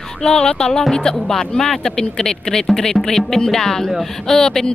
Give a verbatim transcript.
ลอกแล้วตอนลอกนี้จะอุบาทมากจะเป็นเกร็ดเกร็ดเกร็ดเกร็ดเป็นด่างเออเป็น